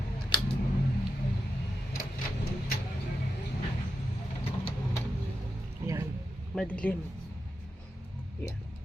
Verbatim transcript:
Yan, madilim. Yan.